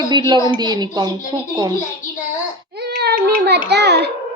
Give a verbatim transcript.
Bit লবণ দিয়ে নি কম, খুব কম। আমি মাটা